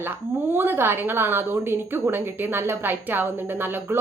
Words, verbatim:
അല്ല, മൂന്ന് കാര്യങ്ങളാണ് അതുകൊണ്ട് എനിക്ക് ഗുണം കിട്ടിയത്. നല്ല ബ്രൈറ്റ് ആവുന്നുണ്ട്, നല്ല ഗ്ലോ